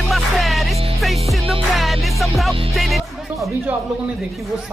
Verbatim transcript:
my status, facing the madness, I'm out, they didn't। तो अभी जो आप लोगों ने देखी वो